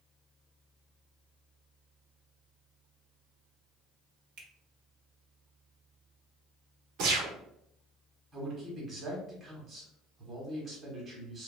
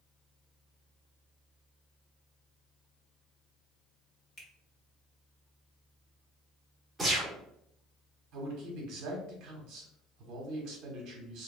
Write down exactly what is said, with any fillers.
I would keep exact accounts of all the expenditure you